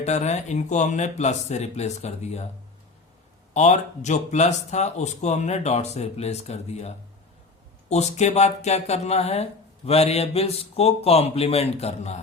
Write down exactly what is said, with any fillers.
है, इनको हमने प्लस से रिप्लेस कर दिया और जो प्लस था उसको हमने डॉट से रिप्लेस कर दिया। उसके बाद क्या करना है, वेरिएबल्स को कॉम्प्लीमेंट करना है।